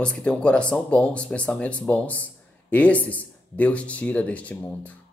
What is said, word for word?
Os que têm um coração bom, os pensamentos bons, esses Deus tira deste mundo.